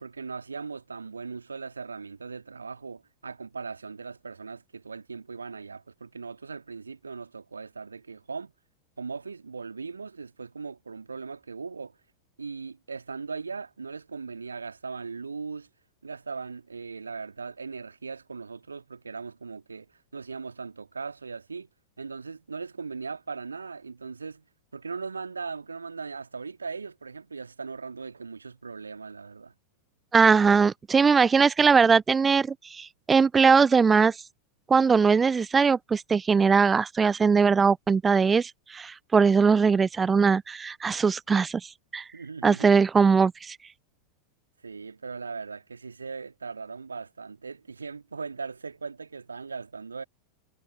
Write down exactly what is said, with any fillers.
porque no hacíamos tan buen uso de las herramientas de trabajo a comparación de las personas que todo el tiempo iban allá, pues porque nosotros al principio nos tocó estar de que home, home office, volvimos después como por un problema que hubo, y estando allá no les convenía, gastaban luz, gastaban eh, la verdad energías con nosotros porque éramos como que no hacíamos tanto caso y así, entonces no les convenía para nada. Entonces, ¿por qué no nos manda, por qué no mandan hasta ahorita ellos, por ejemplo? Ya se están ahorrando de que muchos problemas, la verdad. Ajá, sí, me imagino, es que la verdad tener empleados de más cuando no es necesario, pues te genera gasto, ya se han de haber dado cuenta de eso, por eso los regresaron a, a sus casas a hacer el home office. Sí, pero la verdad que sí se tardaron bastante tiempo en darse cuenta que estaban gastando